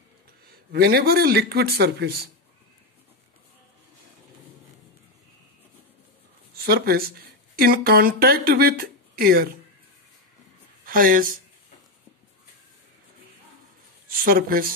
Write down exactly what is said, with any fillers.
Whenever a liquid surface surface in contact with air has surface